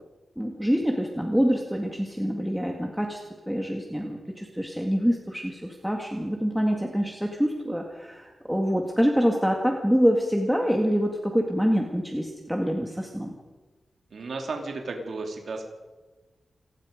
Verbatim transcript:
ну, жизнью, то есть на бодрствование очень сильно влияет, на качество твоей жизни. Ты чувствуешь себя невыспавшимся, уставшим. В этом плане я тебя, конечно, сочувствую. Вот. Скажи, пожалуйста, а так было всегда или вот в какой-то момент начались эти проблемы со сном? На самом деле так было всегда.